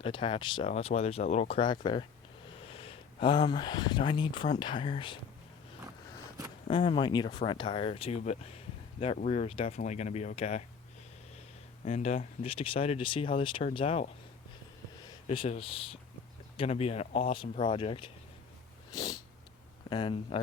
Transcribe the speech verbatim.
attached, so that's why there's that little crack there. Um, do I need front tires? I might need a front tire too, but that rear is definitely going to be okay. And uh, I'm just excited to see how this turns out. This is going to be an awesome project. And I